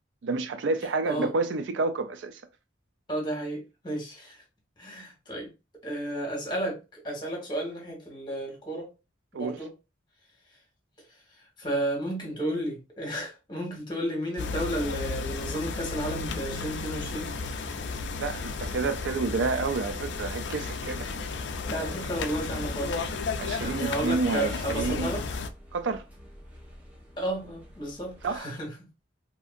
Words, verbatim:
ده مش هتلاقي في حاجه، ده اه. كويس ان في كوكب اساسا. اه ده حقيقي ماشي. طيب آه، أسألك أسألك سؤال ناحية ال- الكورة قول. برضو. فممكن تقول لي ممكن تقول لي مين الدولة اللي اللي نظمت كأس العالم في ألفين واتنين وعشرين؟ لا انت كده بتلوي دراع قوي على فكره، هتكسب كده. لا على فكرة والله سهلة خالص. يعني أقول لك أبسطها عشرين اتنين وعشرين لك. قطر. اه اه بالظبط. صح.